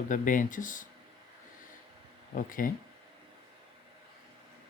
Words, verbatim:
the benches. Okay.